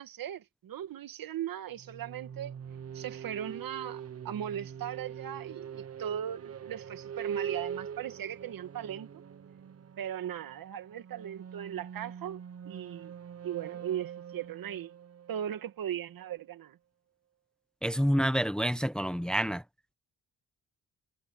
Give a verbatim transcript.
hacer, ¿no? No hicieron nada y solamente se fueron a, a molestar allá y, y todo les fue súper mal y además parecía que tenían talento, pero nada, dejaron el talento en la casa y, y bueno, y deshicieron ahí todo lo que podían haber ganado. Eso es una vergüenza colombiana.